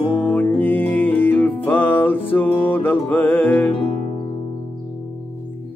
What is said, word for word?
Ogni il falso dal vero